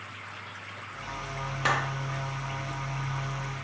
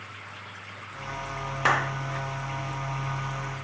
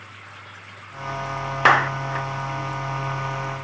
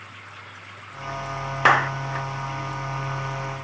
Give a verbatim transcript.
(no speech)